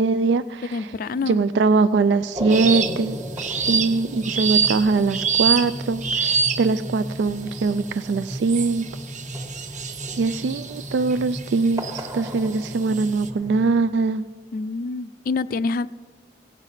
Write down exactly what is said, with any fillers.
media, qué temprano. Llego al trabajo a las siete, sí, y salgo a trabajar a las cuatro, de las cuatro llego a mi casa a las cinco, y así todos los días, los fines de semana no hago nada. Mm, ¿Y no tienes